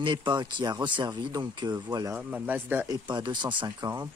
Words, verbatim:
E P A qui a resservi. Donc euh, voilà, ma Mazda E P A deux cent cinquante.